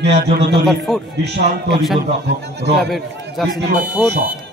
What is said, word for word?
নেয়ার জন্য তৈরি বিশাল তৈরি রকম ক্লাবের জার্সি নাম্বার চার